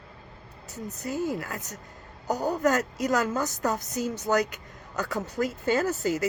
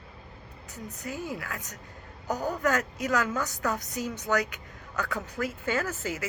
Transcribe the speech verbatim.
It's insane. It's, all that Elon Musk stuff seems like a complete fantasy. They